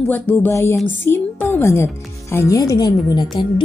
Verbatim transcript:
Buat boba yang simple banget, hanya dengan menggunakan